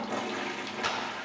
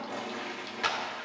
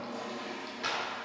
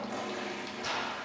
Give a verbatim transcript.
(no speech)